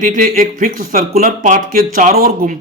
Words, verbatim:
एक fix circular part के चारों ओर घूमता